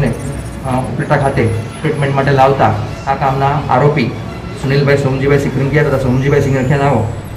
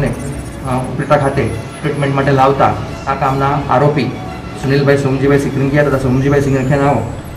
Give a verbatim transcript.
ઉપલેટા ખાતે ટ્રીટમેન્ટ માટે લાવતા આ કામના આરોપી સુનિલભાઈ સોમજીભાઈ સિંહ ગયા હતા. સોમજીભાઈ સિંહ આવો